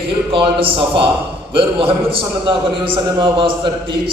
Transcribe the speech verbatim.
hill called Safa, where Muhammad sallallahu alaihi wasallam was the teacher.